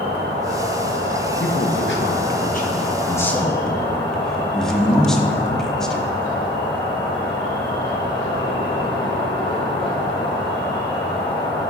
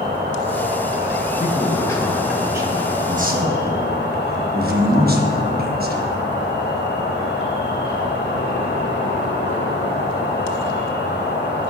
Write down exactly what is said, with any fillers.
People will try to catch him, and some will do most harm against him.